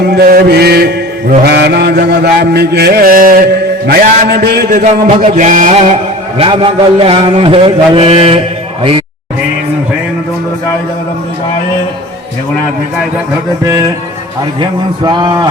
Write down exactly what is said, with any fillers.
देवी गृहाण जगदाम्बिके मया निवेदितं भगत्या राम कल्याण हेतवे ऐं श्रीं दुर्गाय जगदम्बिकाय त्रिगुणात्मिकाय अर्घ्यं स्वाहा।